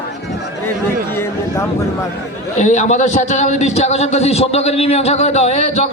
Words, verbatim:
এই আমাদের স্বেচ্ছাসেবী দৃষ্টি আকর্ষণ করছি, সুন্দর করে মীমাংসা করে দাও।